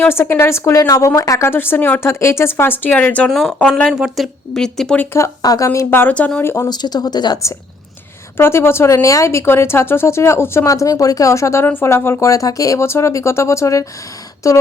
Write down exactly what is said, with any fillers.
Senior secondary স্কুলের নবম ও একাদশ শ্রেণী অর্থাৎ এইচএস ফার্স্ট ইয়ারের জন্য অনলাইন ভর্তির বৃত্তি পরীক্ষা আগামী বারো জানুয়ারি অনুষ্ঠিত হতে যাচ্ছে। প্রতি বছরের ন্যায় বিকনের ছাত্রছাত্রীরা উচ্চ মাধ্যমিক পরীক্ষায় অসাধারণ ফলাফল করে থাকে। এবছরও বিগত বছরের